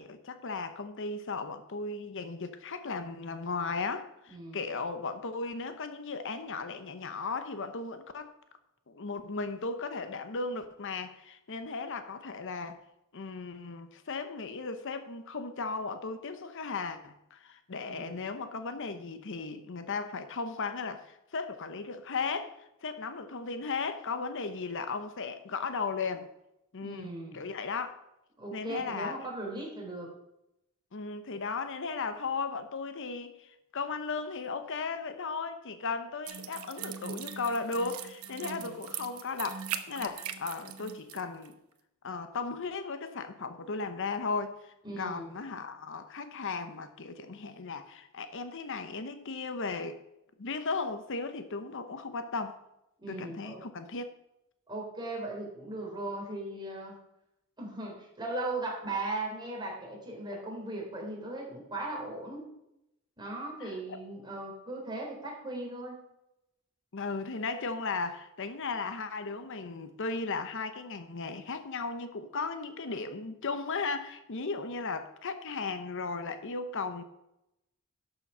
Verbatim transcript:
Chắc là công ty sợ bọn tôi giành giật khách làm làm ngoài á, Ừ. kiểu bọn tôi nếu có những dự án nhỏ lẻ nhỏ nhỏ thì bọn tôi vẫn có một mình tôi có thể đảm đương được mà, nên thế là có thể là ừm, sếp nghĩ là sếp không cho bọn tôi tiếp xúc khách hàng, để nếu mà có vấn đề gì thì người ta phải thông qua, nghĩa là sếp phải quản lý được hết, sếp nắm được thông tin hết, có vấn đề gì là ông sẽ gõ đầu liền. Ừm, kiểu Ừ. vậy đó. Ok, Nên thế thì nếu mà là có release là được. ừ, thì đó, nên thế là thôi bọn tôi thì công ăn lương thì ok vậy thôi, chỉ cần tôi đáp ứng được đủ nhu cầu là được, nên thế là tôi cũng không có động, nghĩa là ờ, tôi chỉ cần ờ, tâm huyết với cái sản phẩm của tôi làm ra thôi. Còn nó Ừ. họ khách hàng mà kiểu chẳng hạn là à, em thấy này em thấy kia về riêng tôi hơn một xíu thì chúng tôi cũng không quan tâm, tôi cảm thấy Ừ. không cần thiết. Ok, vậy thì cũng được rồi thì ờ, lâu lâu gặp bà nghe bà kể chuyện về công việc vậy thì tôi thấy cũng quá là ổn. Đó thì ờ, cứ thế thì phát huy thôi. Ừ thì nói chung là tính ra là hai đứa mình tuy là hai cái ngành nghề khác nhau nhưng cũng có những cái điểm chung á ha, ví dụ như là khách hàng rồi là yêu cầu